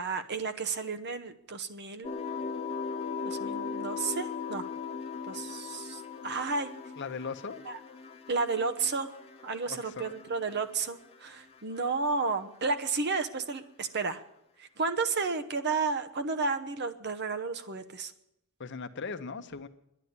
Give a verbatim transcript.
Ah, en la que salió en el dos mil, dos mil doce, no, dos, ay, ¿La del oso? la del Otso, algo se rompió Oso. dentro del Otso. No, la que sigue después del, espera, ¿cuándo se queda, cuándo da Andy los de regalo los juguetes? Pues en la tres, ¿no? Según.